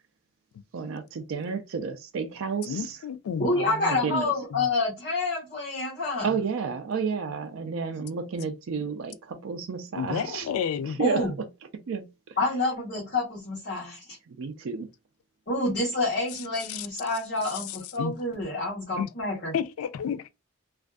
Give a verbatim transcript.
Going out to dinner to the steakhouse. Oh, y'all got a whole uh, time plans, huh? Oh yeah, oh yeah. And then I'm looking to do like couples massage. Yeah. Yeah. I love a good couples massage. Me too. Ooh, this little Asian lady massage y'all uncle so good. I was gonna smack her.